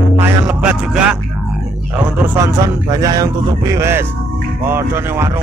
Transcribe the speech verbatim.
lumayan lebat juga. Nah, untuk sonson banyak yang tutupi wes. Podo ning warung